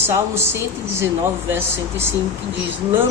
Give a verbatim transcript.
Salmo cento e dezenove, verso cento e cinco, que diz: